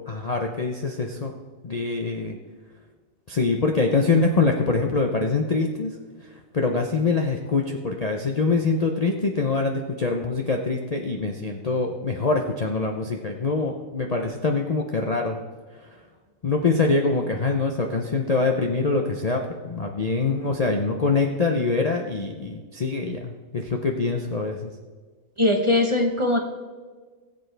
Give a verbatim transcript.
Ah, ahora que dices eso, de... sí, porque hay canciones con las que, por ejemplo, me parecen tristes, pero casi me las escucho, porque a veces yo me siento triste y tengo ganas de escuchar música triste y me siento mejor escuchando la música. Y no, me parece también como que raro. Uno pensaría como que, "Ay, no, esta canción te va a deprimir o lo que sea", pero más bien, o sea, uno conecta, libera y, y sigue ya. Es lo que pienso a veces. Y es que eso es como